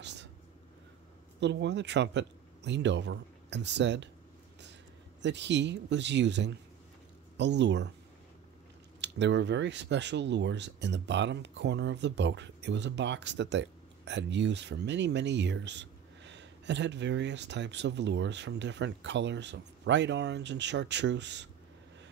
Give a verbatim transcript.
Little Boy the Trumpet leaned over and said that he was using a lure. There were very special lures in the bottom corner of the boat. It was a box that they had used for many, many years. It had various types of lures from different colors of bright orange and chartreuse